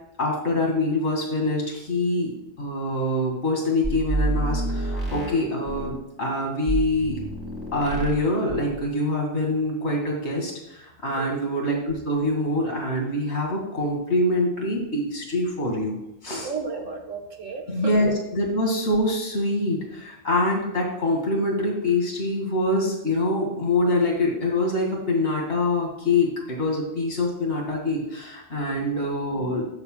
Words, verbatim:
After our meal was finished, he uh, personally came in and asked, okay, uh, uh, we are, you know, like you have been quite a guest and we would like to serve you more and we have a complimentary pastry for you. Oh my god, okay. Yes, that was so sweet. And that complimentary pastry was, you know, more than like it, it was like a pinata cake. It was a piece of pinata cake. And uh,